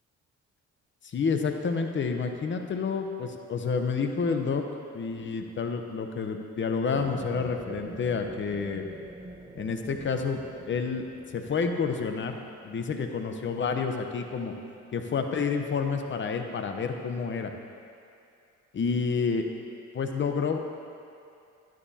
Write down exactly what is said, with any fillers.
Sí, exactamente, imagínatelo, pues, o sea, me dijo el doc y tal, lo que dialogábamos era referente a que en este caso él se fue a incursionar, dice que conoció varios aquí como que fue a pedir informes para él para ver cómo era y pues logró